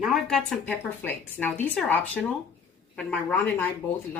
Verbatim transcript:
Now I've got some pepper flakes. Now these are optional, but my Ron and I both love